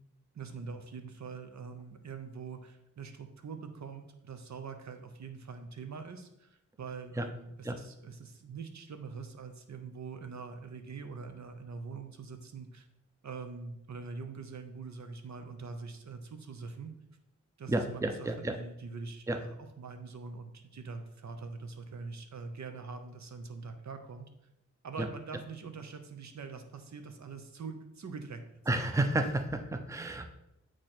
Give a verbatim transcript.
dass man da auf jeden Fall, ähm, irgendwo 'ne Struktur bekommt, dass Sauberkeit auf jeden Fall 'n Thema ist, weil, Ja, ähm, es ja. ist es ist nichts Schlimmeres, als irgendwo in 'ner W G oder in 'ner in 'ner Wohnung zu sitzen, ähm, oder in 'ner Junggesellenbude, sage ich mal, und da sich, äh, zuzusiffen. Das ist Ja, immer 'ne ja, ja, Sache, ja. die die will ich, äh, Ja. auch meinem Sohn und jeder Vater wird das wahrscheinlich, äh, gerne haben, dass sein Sohn da klarkommt. Aber Ja, man darf ja. nicht unterschätzen, wie schnell das passiert, dass alles zu zugedrängt ist.